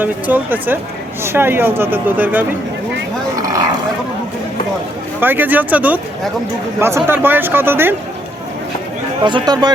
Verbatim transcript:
গাভী চলতেছে শাহিওয়াল জাতের দুধের গাভী। কয় কেজি হচ্ছে দুধ? বাছুরটার বয়স কতদিন? বাছুরটার বয়স